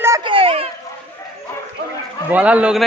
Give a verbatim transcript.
বলার লোক